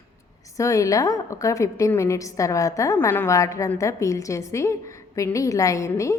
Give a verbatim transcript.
So ఇలా ఒక fifteen minutes తర్వాత మనం వాటర్ అంతా పీల్ చేసి పిండి ఇలా అయింది.